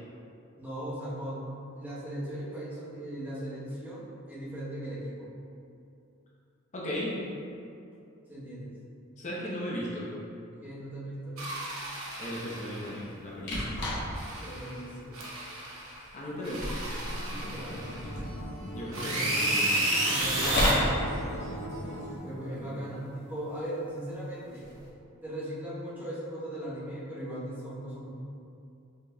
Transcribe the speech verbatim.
No, o sea, con la selección y el país son, eh, la selección es diferente que el equipo, Ok, ¿sí entiendes? ¿sabes que no me he visto? ¿Qué? ¿No te has visto? El Prisionero de Dahmer, la película. Es buenísima. Ah, ¿no te la viste? No, Yo creo que sí me la vi. es, es bacana. Tipo, a ver, sinceramente, te reciclan mucho a veces cosas del anime, pero igual te son, no son